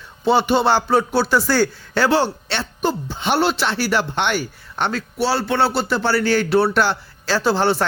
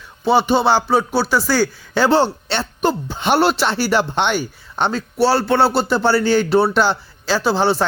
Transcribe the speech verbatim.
প্রথম আপলোড করতেছি এবং এত ভালো চাহিদা ভাই, আমি কল্পনা করতে পারিনি এই ড্রোনটা এত ভালো